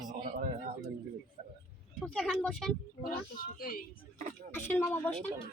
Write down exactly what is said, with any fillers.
বসেন বসেন আসেন মামা বসেন